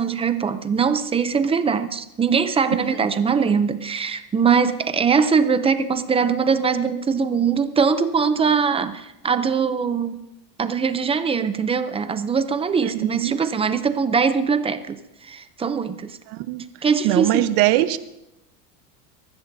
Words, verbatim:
de Harry Potter. Não sei se é verdade. Ninguém sabe, na verdade, é uma lenda. Mas essa biblioteca é considerada uma das mais bonitas do mundo, tanto quanto a, a do, a do Rio de Janeiro, entendeu? As duas estão na lista, mas, tipo assim, uma lista com dez bibliotecas. São muitas. Porque é Não, difícil. mas dez